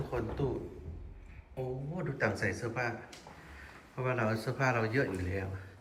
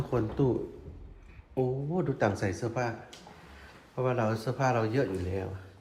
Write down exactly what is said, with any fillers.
คนตู้โอ้ดูต่างใส่เสื้อผ้าเพราะว่าเราเสื้อผ้าเราเยอะอยู่แล้ว